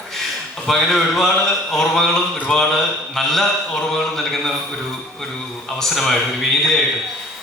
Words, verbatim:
അപ്പോൾ അങ്ങനെ ഒരുപാട് ഓർമ്മകളും ഒരുപാട് നല്ല ഓർമ്മകളും നൽകുന്ന ഒരു ഒരു അവസരമായിട്ട്, ഒരു വേദിയായിട്ട്